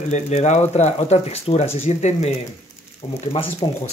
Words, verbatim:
le, le da otra, otra textura, se sienten eh, como que más esponjosos.